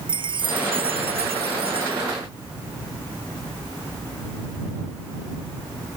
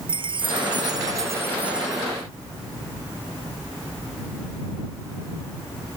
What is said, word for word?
(no speech)